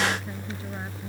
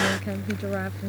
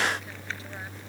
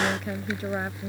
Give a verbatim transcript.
Here comes the giraffe.